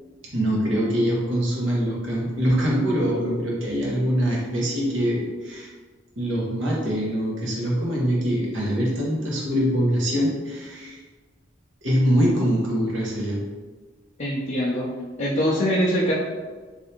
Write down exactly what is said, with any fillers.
No creo que ellos consuman los, can- los canguros, no creo que haya alguna especie que los maten o que se los coman, ya que al haber tanta sobrepoblación es muy común que ocurra eso allá. Entiendo. Entonces, en ese caso,